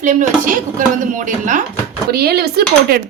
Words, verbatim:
ஃப்ளேமில் வச்சு குக்கரை வந்து மூடிடலாம். ஒரு ஏழு விசில் போட்டு எடுத்து